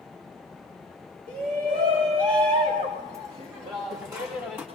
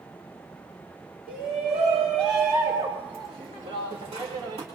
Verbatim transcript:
(no speech)